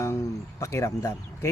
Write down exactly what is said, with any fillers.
ang pakiramdam. Okay?